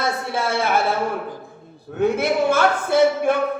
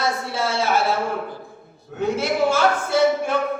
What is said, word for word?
sila ya'lamun. Hindi mo absent yung